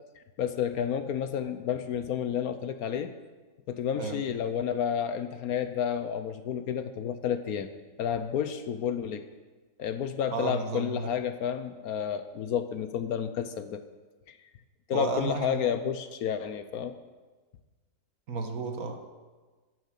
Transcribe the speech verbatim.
بس كان ممكن مثلا بمشي بالنظام اللي انا قلت لك عليه. كنت اه. بمشي لو انا بقى امتحانات بقى او مشغول وكده، كنت بروح ثلاث ايام العب بوش وبول وليج. آه، بوش بقى اه بتلعب النظام كل ده حاجه، فاهم؟ آه بالظبط، النظام ده المكثف ده هو بتلعب اهم كل حاجه حاجه. يا بوش يعني، فاهم؟ مظبوط اه.